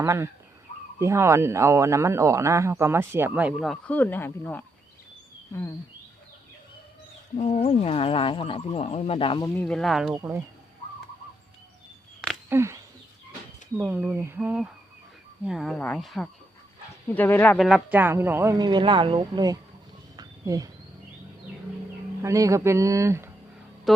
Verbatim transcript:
มันที่เฮาเอาน้ำมันออกนะเฮาก็มาเสียบไว้พี่น้องขึ้นนะฮะพี่น้องอืมโอ้ยหญ้าหลายขนาดพี่น้องโอ้ยมาดามบ่มีเวลาลูกเลยเบิ่งดูนี่โอ้หญ้าหลายคักมีแต่เวลาไปรับจ้างพี่น้องโอ้ยมีเวลาลูกเลยนี่อันนี้ก็เป็น